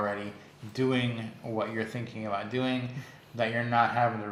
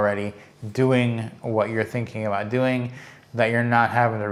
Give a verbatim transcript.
already doing what you're thinking about doing, that you're not having to